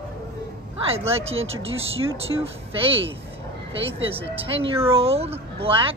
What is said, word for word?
I'd like to introduce you to Faith. Faith is a ten-year-old black